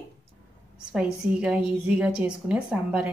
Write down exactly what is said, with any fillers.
స్పైసీగా ఈజీగా చేసుకునే సాంబార్